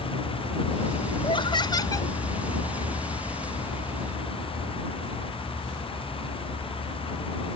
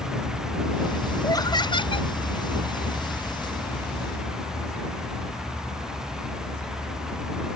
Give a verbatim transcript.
(no speech)